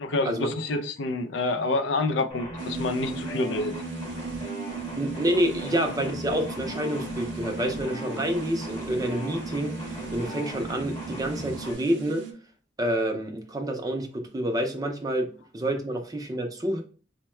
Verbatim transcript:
Okay, also das Also, ist jetzt ein, äh, aber ein anderer Punkt, dass man nicht zu viel redet. n ne, ne, ja, weil das ja auch zum Erscheinungsbild gehört. Weißt du, wenn du schon reingehst in irgendein Meeting und du fängst schon an, die ganze Zeit zu reden, ähm, kommt das auch nicht gut rüber. Weißt du, manchmal sollte man auch viel, viel mehr zuhören